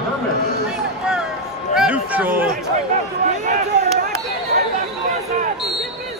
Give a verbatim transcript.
Neutral.